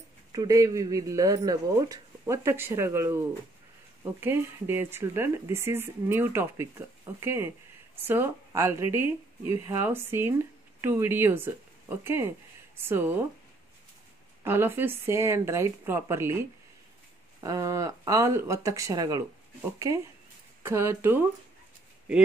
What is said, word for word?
Today we will learn about Ottaksharagalu. Okay, dear children, this is new topic. Okay, so already you have seen two videos. Okay, so all of you say and write properly. Uh, all Ottaksharagalu. Okay, K to